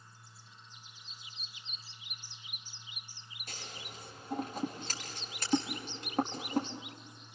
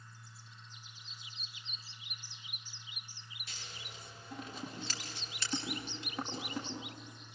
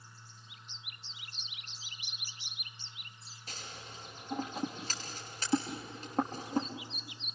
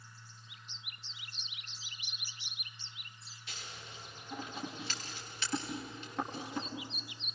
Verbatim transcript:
(no speech)